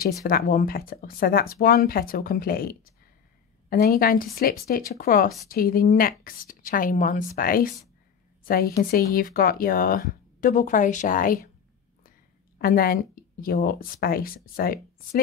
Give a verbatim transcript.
is for that one petal. So that's one petal complete. And then you're going to slip stitch across to the next chain one space. So you can see you've got your double crochet and then your space. So slip